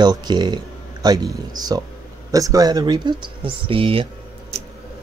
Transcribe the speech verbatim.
L K I D E. So let's go ahead and reboot and see